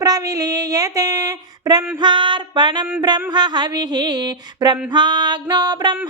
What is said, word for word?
प्रविलीयते ब्रह्मार्पणं ब्रह्महविः ब्रह्माग्नो ब्रह्म